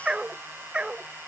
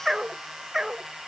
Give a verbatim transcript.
(no speech)